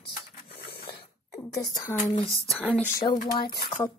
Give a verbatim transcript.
This time it's time to show why it's called